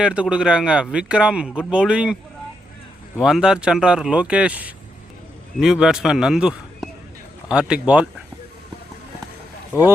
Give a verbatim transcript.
எடுத்து கொடுக்குறாங்க. Vikram good bowling. வந்தார் சன்றார் Lokesh. New batsman Nandu. Arctic பால். ஓ